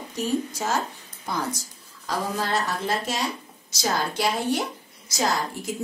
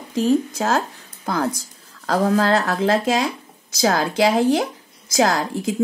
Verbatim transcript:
तीन चार पाँच। अब हमारा अगला क्या है, चार। क्या है ये, चार। ये कितनी